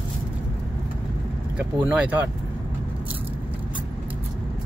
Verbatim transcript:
กระปูน้อยทอด